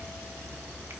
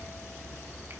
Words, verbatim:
(no speech)